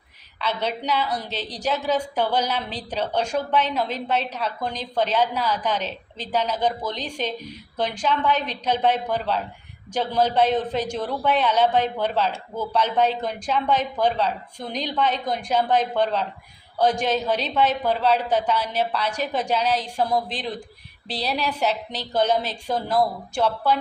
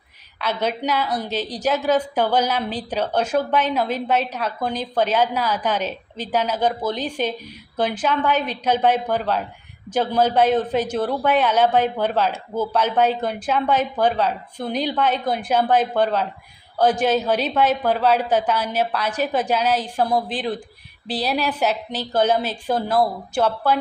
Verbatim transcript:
આ ઘટના અંગે ઈજાગ્રસ્ત ધવલના મિત્ર અશોકભાઈ નવીનભાઈ ઠાકોરની ફરિયાદના આધારે વિદ્યાનગર પોલીસે ઘનશ્યામભાઈ વિઠ્ઠલભાઈ ભરવાડ, જગમલભાઈ ઉર્ફે જોરુભાઈ આલાભાઈ ભરવાડ, ગોપાલભાઈ ઘનશ્યામભાઈ ભરવાડ, સુનિલભાઈ ઘનશ્યામભાઈ ભરવાડ, અજય હરિભાઈ ભરવાડ તથા અન્ય પાંચેક અજાણ્યા ઈસમો વિરુદ્ધ બીએનએસ એક્ટની કલમ એકસો નવ ચોપન